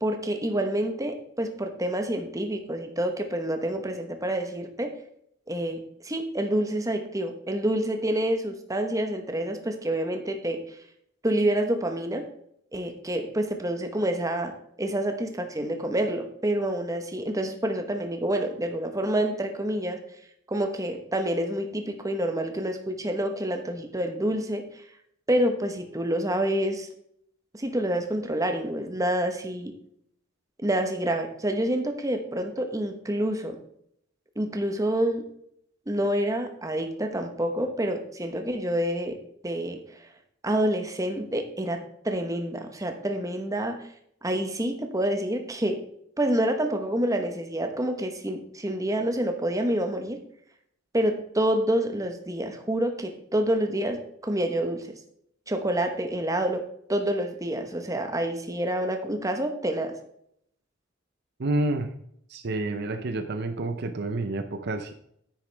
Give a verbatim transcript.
porque igualmente, pues por temas científicos y todo que pues no tengo presente para decirte, eh, sí, el dulce es adictivo. El dulce tiene sustancias, entre esas pues que obviamente te, tú liberas dopamina, eh, que pues te produce como esa, esa satisfacción de comerlo, pero aún así, entonces por eso también digo, bueno, de alguna forma, entre comillas, como que también es muy típico y normal que uno escuche, no, que el antojito del dulce, pero pues si tú lo sabes, si tú lo sabes controlar y no es nada así, nada así grave. O sea, yo siento que de pronto incluso, incluso no era adicta tampoco, pero siento que yo de, de adolescente era tremenda, o sea, tremenda. Ahí sí te puedo decir que pues no era tampoco como la necesidad, como que si, si un día no se no podía me iba a morir, pero todos los días, juro que todos los días comía yo dulces, chocolate, helado, lo- todos los días, o sea, ahí sí era una- un caso tenaz. Mm, sí, mira que yo también como que tuve mi época así.